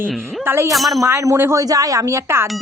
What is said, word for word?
তাহলেই আমার মায়ের মনে হয়ে যায় আমি একটা